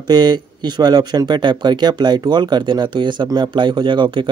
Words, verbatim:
पे इस वाले ऑप्शन पे टैप करके अप्लाई टू ऑल कर देना। तो ये सब में अप्लाई हो जाएगा। ओके